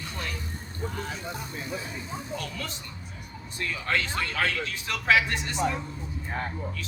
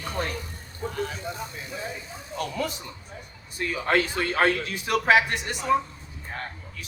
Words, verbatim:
Oh, Muslim. So you, are you? So you, are you? Do you still practice Islam? You